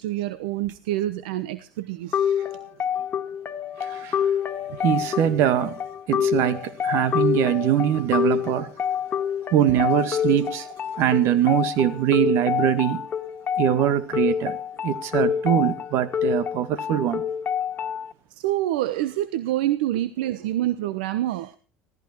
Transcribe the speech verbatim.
to your own skills and expertise. He said uh, it's like having a junior developer who never sleeps and knows every library ever created. It's a tool, but a powerful one. So, is it going to replace human programmer?